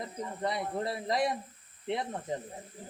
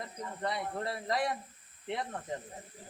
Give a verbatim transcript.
જોડાવીને લાયા ને તે જ ન ચાલે.